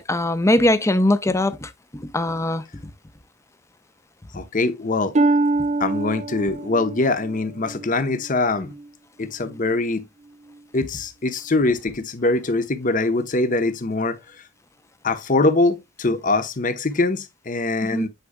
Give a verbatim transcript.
Um, maybe I can look it up. Uh, Okay, well, I'm going to. Well, yeah, I mean, Mazatlan. It's a, it's a very, it's it's touristic. It's very touristic, but I would say that it's more affordable to us Mexicans, and